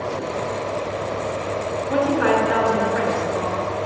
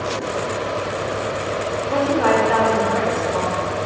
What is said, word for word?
Continuare a dare un prezzo.